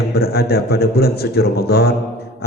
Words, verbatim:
yang berada pada bulan suci Ramadan